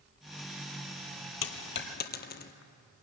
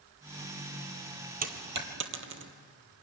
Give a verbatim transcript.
(no speech)